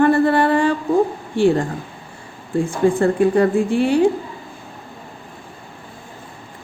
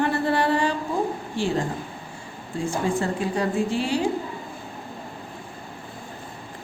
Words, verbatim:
नज़र आ रहा है आपको, ये रहा। तो इस पे सर्किल कर दीजिए।